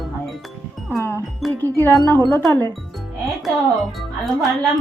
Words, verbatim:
কি কি রান্না হলো তাহলে? এই তো আলু ভাজলাম,